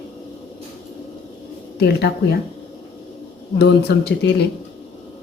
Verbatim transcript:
तेल टाकूया. दोन चमचे तेल आहे.